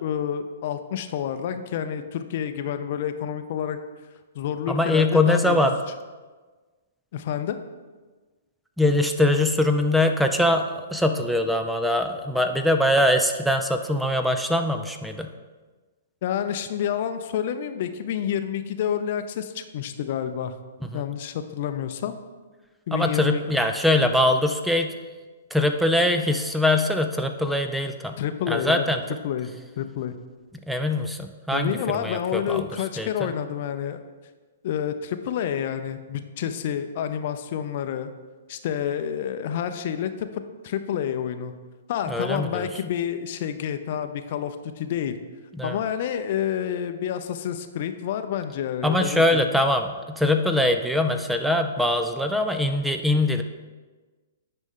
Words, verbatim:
altmış dolardan ki yani Türkiye gibi hani böyle ekonomik olarak zorlu Ama ilk o ne zaman? Efendim? Geliştirici sürümünde kaça satılıyordu ama da bir de bayağı eskiden satılmaya başlanmamış mıydı? Yani şimdi yalan söylemeyeyim de iki bin yirmi ikide Early Access çıkmıştı galiba. Hı hı. Yanlış hatırlamıyorsam. Ama trip, yani şöyle Baldur's Gate Triple A hissi verse de Triple A değil tam. Triple yani A, zaten Triple A, Triple A. Emin misin? Hangi Eminim firma abi, yapıyor Baldur's Gate'i? Kaç kere oynadım yani. E, Triple A yani bütçesi, animasyonları, işte her şeyle Triple A oyunu. Ha Öyle tamam belki bir şey G T A, bir Call of Duty değil. Evet. Ama yani e, bir Assassin's Creed var bence. Yani. Ama şöyle tamam Triple A diyor mesela bazıları ama indie indie